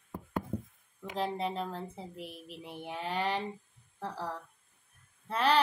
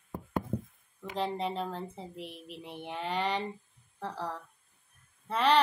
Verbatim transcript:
Ang ganda naman sa baby na yan. Oo. Hi!